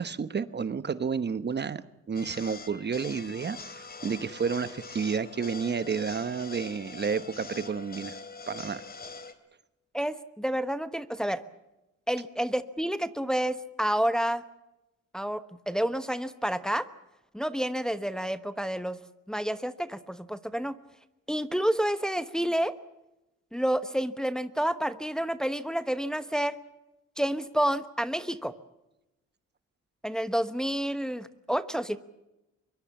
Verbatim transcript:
supe o nunca tuve ninguna, ni se me ocurrió la idea de que fuera una festividad que venía heredada de la época precolombina, para nada. Es, de verdad no tiene, o sea, a ver, el, el desfile que tú ves ahora, ahora, de unos años para acá, no viene desde la época de los mayas y aztecas, por supuesto que no. Incluso ese desfile lo, se implementó a partir de una película que vino a hacer James Bond a México en el dos mil ocho, sí.